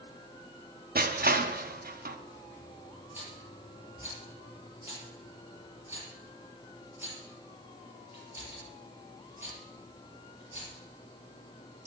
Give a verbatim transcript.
(no speech)